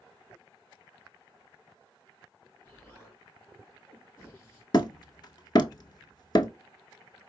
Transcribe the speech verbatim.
(no speech)